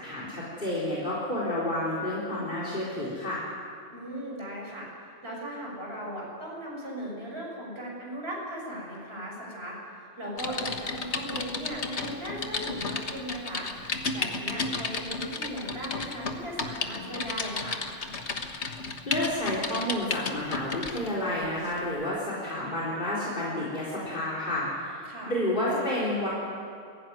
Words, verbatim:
หากชัดเจนเนี่ยก็ควรระวังเรื่องความน่าเชื่อถือค่ะ อืมได้ค่ะแล้วถ้าหากว่าเราอะต้องนำเสนอในเรื่องของการอนุรักษ์ภาษาในคลาสอะคะเราก็อยากจะให้ข้อมูลเนี่ยมันน่าเชื่อถือมากขึ้นนะคะแบบเนี้ยพอจะมีวิธีไหนบ้างนะคะที่จะสามารถช่วยได้ค่ะเลือกใช้ข้อมูลจากมหาวิทยาลัยนะคะหรือว่าสถาบันราชบัณฑิตยสภาค่ะค่ะหรือว่าจะเป็น